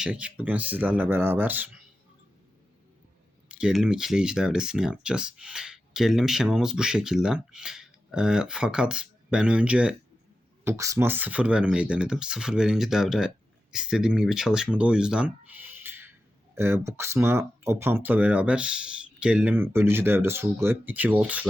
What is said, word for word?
Çek. Bugün sizlerle beraber gerilim ikileyici devresini yapacağız. Gerilim şemamız bu şekilde. E, fakat ben önce bu kısma sıfır vermeyi denedim. Sıfır verince devre istediğim gibi çalışmadı. O yüzden e, bu kısma o pumpla beraber gerilim bölücü devresi uygulayıp iki volt